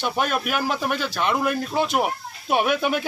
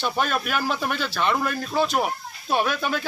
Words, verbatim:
સફાઈ અભિયાનમાં તમે જે ઝાડુ લઈને નીકળો છો તો હવે તમે